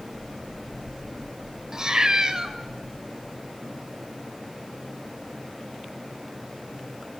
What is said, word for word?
(no speech)